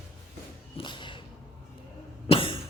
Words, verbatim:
(no speech)